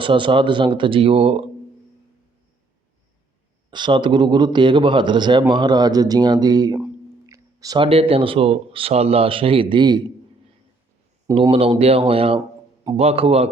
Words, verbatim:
ਸਾਧ ਸੰਗਤ ਜੀਓ, ਸਤਿਗੁਰੂ ਗੁਰੂ ਤੇਗ ਬਹਾਦਰ ਸਾਹਿਬ ਮਹਾਰਾਜ ਜੀਆਂ ਦੀ ਸਾਢੇ ਤਿੰਨ ਸੌ ਸਾਲਾ ਸ਼ਹੀਦੀ ਨੂੰ ਮਨਾਉਂਦਿਆਂ ਹੋਇਆਂ ਵੱਖ ਵੱਖ